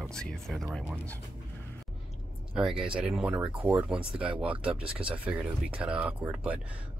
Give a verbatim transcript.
See if they're the right ones. Alright guys, I didn't want to record once the guy walked up just because I figured it would be kind of awkward, but